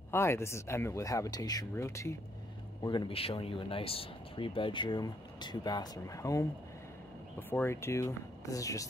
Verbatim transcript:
Hi, this is Emmett with Habitation Realty. We're going to be showing you a nice three bedroom, two bathroom home. Before I do, this is just